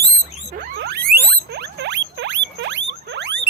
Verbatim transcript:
(no speech)